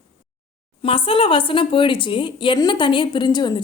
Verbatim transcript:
மசாலா வாசனை போயிடுச்சு, எண்ணெய் தனியாக பிரிஞ்சு வந்துடுச்சு.